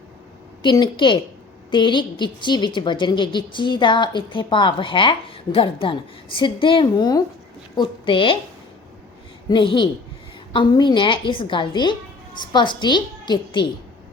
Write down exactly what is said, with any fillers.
ਕਿਨਕੇ ਤੇਰੀ ਗਿੱਚੀ ਵਿੱਚ ਵੱਜਣਗੇ। ਗਿੱਚੀ ਦਾ ਇੱਥੇ ਭਾਵ ਹੈ ਗਰਦਨ। ਸਿੱਧੇ ਮੂੰਹ ਉੱਤੇ ਨਹੀਂ। ਅੰਮੀ ਨੇ ਇਸ ਗੱਲ ਦੀ ਸਪਸ਼ਟੀ ਕੀਤੀ।